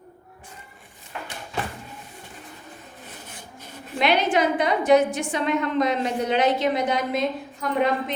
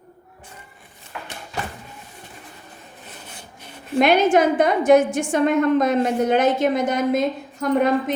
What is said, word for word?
मैं नहीं जानता जिस समय हम लड़ाई के मैदान में हम रम पे